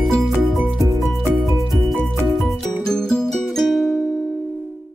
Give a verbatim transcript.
(no speech)